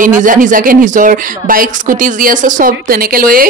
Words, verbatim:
নিজা নিজাকে নিজৰ bike scooty যি আছে সব তেনেকে লৈ